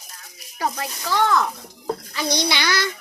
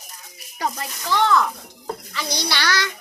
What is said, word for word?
ต่อไปก็อันนี้นะ